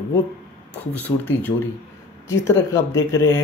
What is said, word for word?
वो खूबसूरती जोड़ी जिस तरह का आप देख रहे हैं